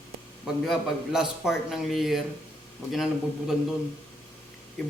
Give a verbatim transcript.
Pag, di ba, pag last part ng layer, huwag nyo na nabubutan doon.